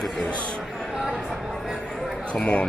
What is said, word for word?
Look at this. Come on.